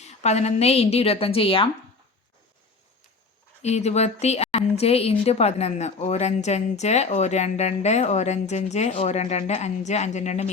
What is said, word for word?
പതിനൊന്ന് ഇൻറ്റു ഇരുപത്തഞ്ച് ചെയ്യാം. ഇരുപത്തി അഞ്ച് ഇൻറ്റു പതിനൊന്ന്. ഒരഞ്ചഞ്ച്, ഒരു രണ്ടണ്ട്, ഒരഞ്ചഞ്ച്, ഒരു രണ്ടണ്ട്, അഞ്ച്, അഞ്ച് രണ്ട്